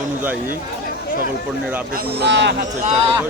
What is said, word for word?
অনুযায়ী সকল পণ্যের আপডেট মূল্য জানানোর চেষ্টা করব।